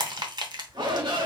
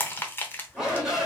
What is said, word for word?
(no speech)